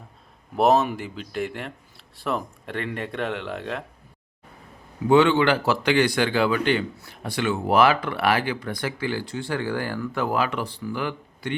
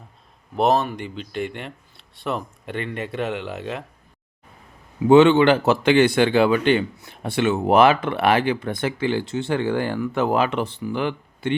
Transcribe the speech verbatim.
బాగుంది బిట్ అయితే. సో రెండు ఎకరాలు ఇలాగా బోరు కూడా కొత్తగా వేశారు కాబట్టి అసలు వాటర్ ఆగే ప్రసక్తి లేదు. చూశారు కదా ఎంత వాటర్ వస్తుందో. త్రీ